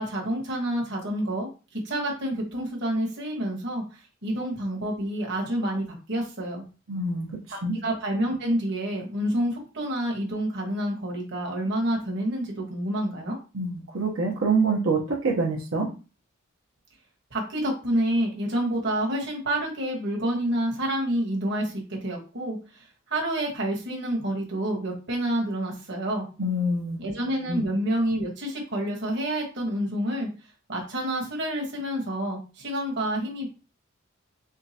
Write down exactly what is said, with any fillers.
자동차나 자전거, 기차 같은 교통수단이 쓰이면서 이동 방법이 아주 많이 바뀌었어요. 음, 그치. 바퀴가 발명된 뒤에 운송 속도나 이동 가능한 거리가 얼마나 변했는지도 궁금한가요? 음, 그러게. 그런 건 또 어떻게 변했어? 바퀴 덕분에 예전보다 훨씬 빠르게 물건이나 사람이 이동할 수 있게 되었고, 하루에 갈 수 있는 거리도 몇 배나 늘어났어요. 음, 예전에는 몇 명이 며칠씩 걸려서 해야 했던 운송을 마차나 수레를 쓰면서 시간과 힘이